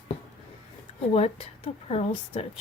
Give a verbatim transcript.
with the purl stitch.